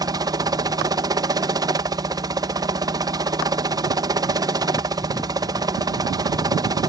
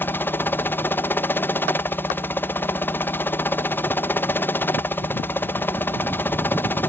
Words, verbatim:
(no speech)